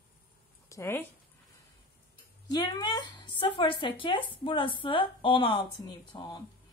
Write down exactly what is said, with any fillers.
Okay. yirmi sıfır sekiz burası on altı Newton.